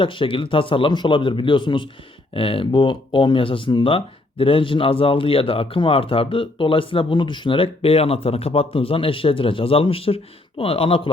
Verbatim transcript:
şekilde tasarlamış olabilir. Biliyorsunuz e, bu ohm yasasında direncin azaldığı yerde akım artardı. Dolayısıyla bunu düşünerek B anahtarını kapattığımız zaman eşdeğer direnç azalmıştır. Ana kulak